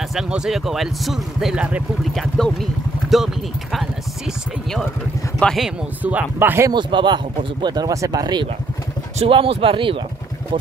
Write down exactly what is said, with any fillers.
a San José de Ocoa, el sur de la República Dominicana. Sí, señor. Bajemos, subamos, bajemos para abajo, por supuesto, no va a ser para arriba. Subamos para arriba.